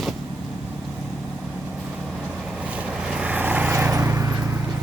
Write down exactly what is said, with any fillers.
(no speech)